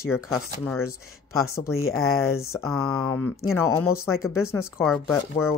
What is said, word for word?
to your customers, possibly as, um, you know, almost like a business card, but where